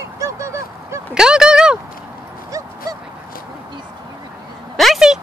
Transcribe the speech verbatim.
Go, go, go, go. Go, go, go. Go, go. Maxie!